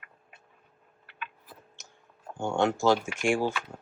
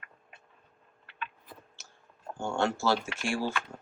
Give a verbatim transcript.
I'll unplug the cable from the